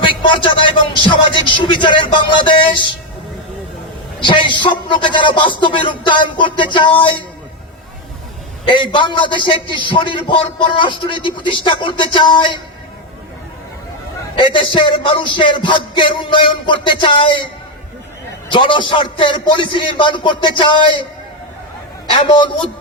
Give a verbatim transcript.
মর্যাদা এবং সামাজিক সুবিচারের বাংলাদেশ, সেই স্বপ্নকে যারা বাস্তবে রূপায়ণ করতে চায়, এই বাংলাদেশে একটি স্বনির্ভর পররাষ্ট্রনীতি প্রতিষ্ঠা করতে চায়, এদেশের মানুষের ভাগ্যের উন্নয়ন করতে চায়, জনস্বার্থের পলিসি নির্মাণ করতে চায়, এমন